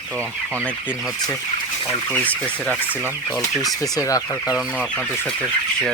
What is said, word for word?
তো অনেক দিন হচ্ছে অল্প স্পেসে রাখছিলাম, তো অল্প স্পেসে রাখার কারণেও আপনাদের সাথে শেয়ার